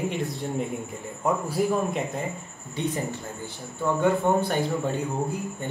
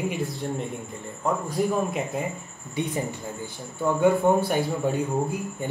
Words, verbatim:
Decision making के लिए, और उसी को हम कहते हैं डिसेंट्रलाइजेशन। तो अगर फर्म साइज में बड़ी होगी